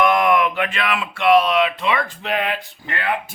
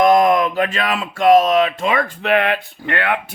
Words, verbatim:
Oh, good job, McCullough. Torch bets. Yep.